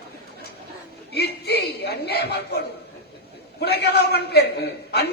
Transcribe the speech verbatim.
ಇಚ್ಚಿ ಅನ್ಯಾಯ ಮಾಡ್ಕೊಂಡು ಕುಡಕೆಲ್ಲ ಪಂಪೇರು